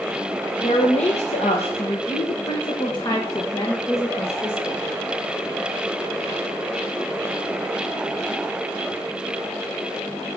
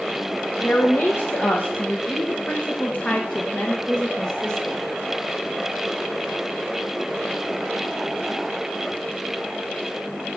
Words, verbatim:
Now makes us the redefine the type of manipulative system.